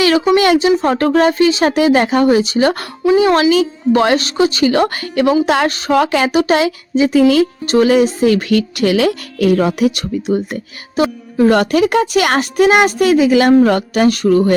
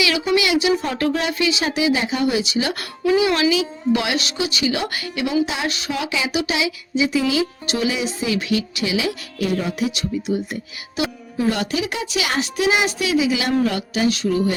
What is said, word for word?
এরকমই একজন ফটোগ্রাফির সাথে দেখা হয়েছিল। উনি অনেক বয়স্ক ছিল এবং তার শখ এতটাই যে তিনি চলে এসেছে ভিড় ঠেলে এই রথের ছবি তুলতে। তো রথের কাছে আসতে না আসতেই দেখলাম রথ টান শুরু হয়ে